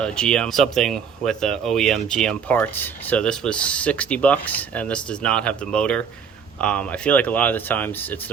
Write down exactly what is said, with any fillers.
uh, G M, something with uh, O E M G M parts. So this was sixty bucks, and this does not have the motor. Um, I feel like a lot of the times it's the